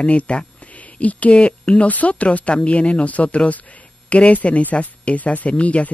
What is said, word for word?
planeta, y que nosotros también en nosotros crecen esas, esas semillas,